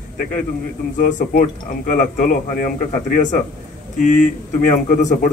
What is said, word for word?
ताका तुमचो सपोर्ट आमकां लागतलो आनी आमकां खात्री आसा की तुमी आमकां तो सपोर्ट